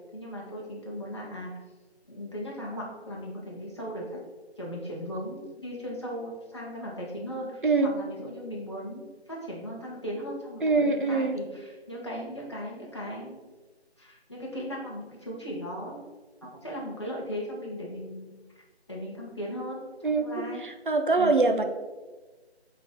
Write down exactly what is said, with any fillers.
Thế nhưng mà tôi thì tôi muốn là, à, ừm, thứ nhất là hoặc là mình có thể đi sâu được rất kiểu, mình chuyển hướng đi chuyên sâu sang cái mảng tài chính hơn, hoặc là Ừm. ví dụ như mình muốn phát triển hơn, thăng tiến hơn trong cái công việc Ừm, hiện tại ừm. thì những cái những cái những cái những cái kỹ năng hoặc những cái chứng chỉ đó nó cũng sẽ là một cái lợi thế cho mình để mình để mình thăng tiến hơn trong Ừm, tương lai. ờ, có bao Ừm. giờ bạn